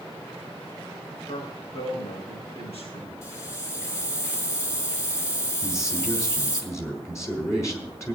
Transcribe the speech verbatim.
These suggestions deserve consideration, too.